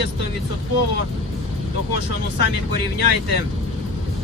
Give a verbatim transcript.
сто відсотків, того що ну, самі порівняйте.